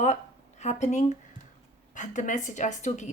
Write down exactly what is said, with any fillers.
not happening, but the message I still get